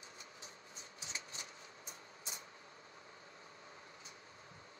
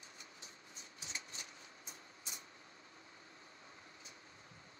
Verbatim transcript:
(no speech)